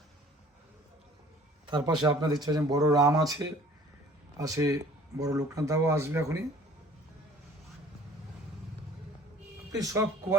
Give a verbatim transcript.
তার পাশে আপনারা দেখতে পাচ্ছেন বড় রাম আছে, পাশে বড় লোকনাথ দাও আসবে এখনই। আপনি সব